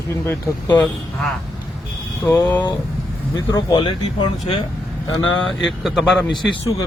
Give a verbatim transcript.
ભાઈ ઠક્કર. હા તો મિત્રો ક્વોલિટી પણ છે અને એક તમારા મિસિસ શું કરે